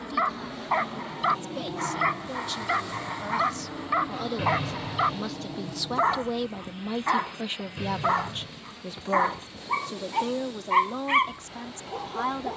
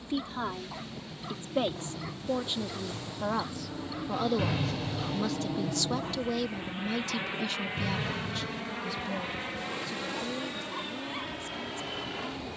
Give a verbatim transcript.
feet high. Its base, fortunately for us, or otherwise, must have been swept away by the mighty pressure of the avalanche, was broad, so that there was a long expanse of piled-up